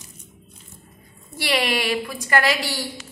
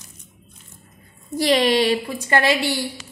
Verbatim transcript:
Yeay, puchka ready.